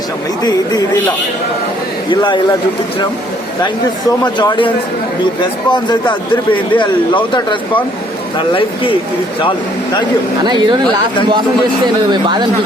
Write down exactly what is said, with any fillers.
ఇది ఇది ఇది ఇలా ఇలా ఇలా చూపించినాం. Thank you so much audience, me response అయితే అద్దరిపోయింది. I love that response. నా లైఫ్ కి ఇది చాలు. థ్యాంక్ యూ అన్న. హీరోని లాస్ట్ బాసం చేస్తే బాధ